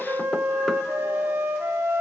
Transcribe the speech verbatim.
(no speech)